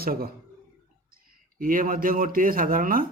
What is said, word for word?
सक ये मध्यमवर्ती है साधारण